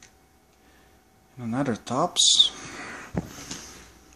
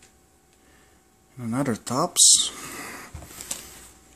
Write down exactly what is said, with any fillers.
Another tops.